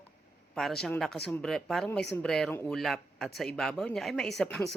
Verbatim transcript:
Para siyang nakasombre, parang may sombrerong ulap at sa ibabaw niya ay may isa pang